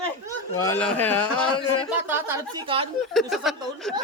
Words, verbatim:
Walang hea. Ano si Pata, talap sikan. Yung sa santol.